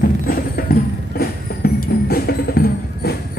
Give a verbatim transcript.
(no speech)